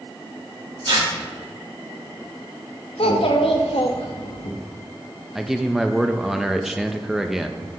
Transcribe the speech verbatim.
I give you my word of honor it shan't occur again.